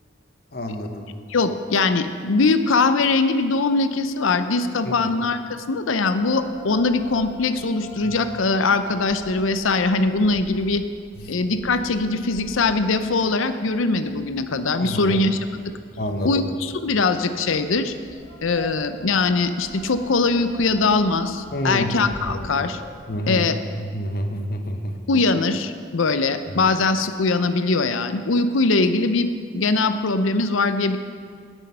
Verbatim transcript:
Anladım. Yok yani büyük kahverengi bir doğum lekesi var diz Hı hı. kapağının arkasında da, yani bu onda bir kompleks oluşturacak kadar arkadaşları vesaire hani bununla ilgili bir e, dikkat çekici fiziksel bir defo olarak görülmedi bugüne kadar. Bir sorun Anladım. yaşamadık. Anladım. Uykusu birazcık şeydir. E, yani işte çok kolay uykuya dalmaz. Erken Hmm. kalkar. Hı hı. E, uyanır böyle. Bazen sık uyanabiliyor yani. Uykuyla ilgili bir genel problemimiz var diye